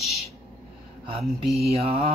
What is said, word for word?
and beyond.